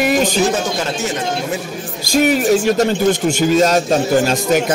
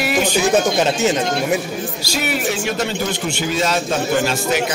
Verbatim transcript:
Sí, ¿Cómo sí. te llegó a tocar a ti en algún momento? Sí, yo también tuve exclusividad tanto en Azteca